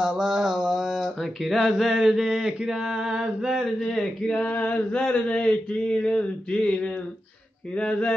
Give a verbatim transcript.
kiraz zerde, kiraz zerde, kiraz zerde, tilim tilim, kiraz